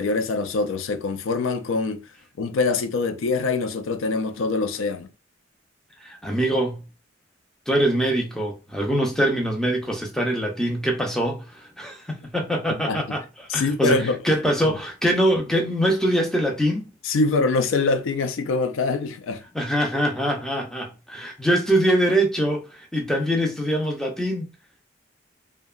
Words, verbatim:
a nosotros, se conforman con un pedacito de tierra y nosotros tenemos todo el océano. Amigo, tú eres médico, algunos términos médicos están en latín, ¿qué pasó? Sí, o sea, pero... ¿qué pasó? ¿Qué no, qué, ¿no estudiaste latín? Sí, pero no sé el latín así como tal. Yo estudié Derecho y también estudiamos latín.